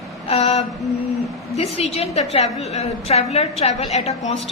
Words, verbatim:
Uh, this region, the travel uh, traveler travel at a constant